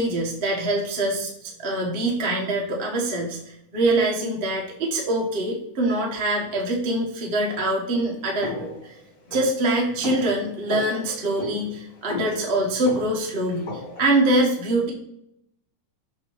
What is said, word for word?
Pages that helps us uh, be kinder to ourselves, realizing that it's okay to not have everything figured out in adulthood. Just like children learn slowly, adults also grow slowly, and there's beauty